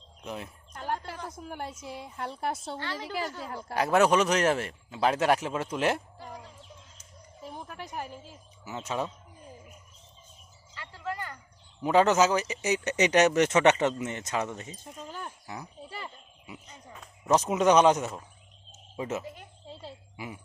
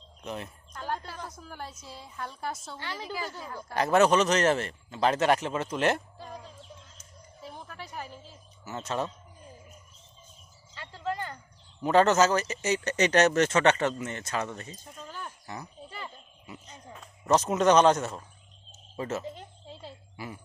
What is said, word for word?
কালারটা কত সুন্দর লাগছে, হালকা সবুজ দিকে আছে, হালকা একবারে হলুদ হয়ে যাবে, বাড়িতে রাখলে পরে তুলে এই মোটাটাই ছাড়াই নাকি? হ্যাঁ ছাড়াও, আর তুলবা না? মোটাটা থাকবে, এই এইটা ছোট একটা ছাড়া তো দেখি। ছোটগুলো? হ্যাঁ এটা আচ্ছা, রস কোনটাতে ভালো আছে দেখো, ওইটা এইটাই। হুম